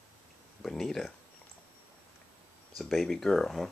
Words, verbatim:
Bonita. It's a baby girl, huh?